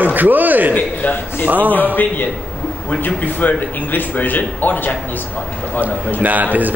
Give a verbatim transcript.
Good. Okay, in, oh. in your opinion, would you prefer the English version or the Japanese or, or the version? Nah, this is